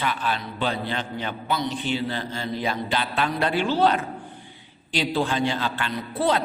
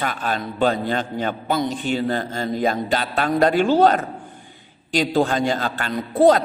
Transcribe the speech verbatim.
penistaan, banyaknya penghinaan yang datang dari luar, itu hanya akan kuat